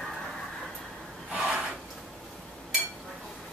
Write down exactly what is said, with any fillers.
(no speech)